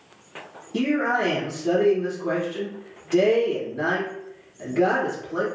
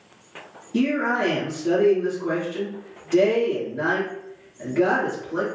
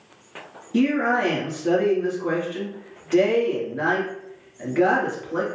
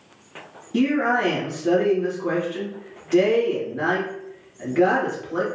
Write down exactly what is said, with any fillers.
Here I am studying this question day and night, and God has pl-